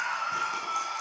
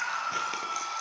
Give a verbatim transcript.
(no speech)